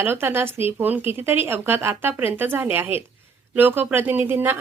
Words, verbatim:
चालवताना स्त्री फोन कितीतरी अपघात आतापर्यंत झाले आहेत. लोकप्रतिनिधींना